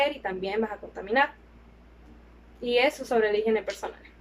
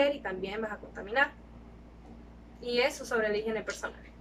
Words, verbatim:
y también vas a contaminar. Y eso sobre la higiene personal.